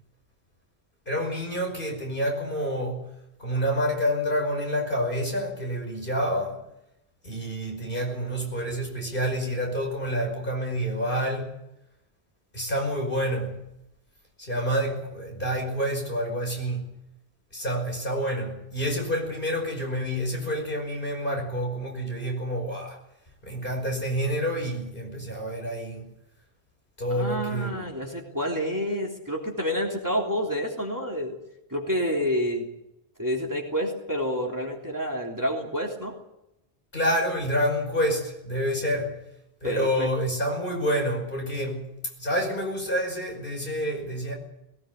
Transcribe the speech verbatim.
Era un niño que tenía como, como una marca de un dragón en la cabeza que le brillaba y tenía como unos poderes especiales y era todo como en la época medieval. Está muy bueno. Se llama Die Quest o algo así. Está, está bueno. Y ese fue el primero que yo me vi. Ese fue el que a mí me marcó, como que yo dije como, wow, me encanta este género y empecé a ver ahí todo lo que... Ah, ya sé cuál es. Creo que también han sacado juegos de eso, ¿no? De- creo que se dice Die Quest, pero realmente era el Dragon Quest, ¿no? Claro, el Dragon Quest debe ser, pero Perfecto. está muy bueno porque, ¿sabes qué me gusta de ese, de ese, de ese